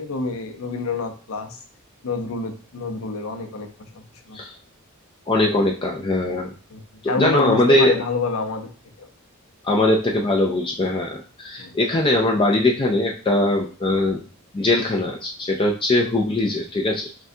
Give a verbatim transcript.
রবি Rabindranath plus নজরুলের নজরুলের অনেক, অনেক প্রশংসা শুনছি। অনেক, অনেক গান হ্যাঁ। হুম, হুম। জানো বুঝতে আমাদের পারে ভালোভাবে আমাদের থেকেও। আমাদের থেকে ভালো বুঝবে হ্যাঁ। হুম। এখানে আমার বাড়ির এখানে একটা আ জেলখানা আছে। সেটা হচ্ছে হুগলি জেল। ঠিক আছে?